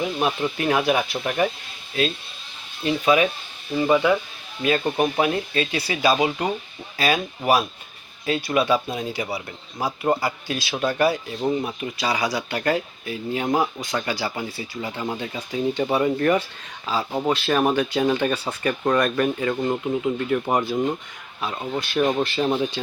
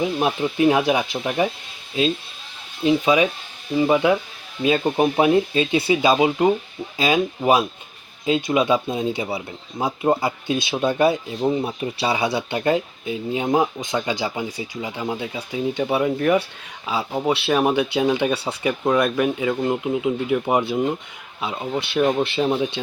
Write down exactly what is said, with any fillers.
মাত্র তিন হাজার আটশো টাকায় এই ইনফ্রারেড ইনভার্টার মিয়াকো কোম্পানির এইটিসি ডাবল টু এন ওয়ান এই চুলাটা আপনারা নিতে পারবেন মাত্র আটত্রিশশো টাকায় এবং মাত্র চার হাজার টাকায় এই নিয়ামা ওসাকা জাপানিজ এই চুলাটা আমাদের কাছ থেকে নিতে পারবেন ভিউয়ার্স। আর অবশ্যই আমাদের চ্যানেলটাকে সাবস্ক্রাইব করে রাখবেন এরকম নতুন নতুন ভিডিও পাওয়ার জন্য। আর অবশ্যই অবশ্যই আমাদের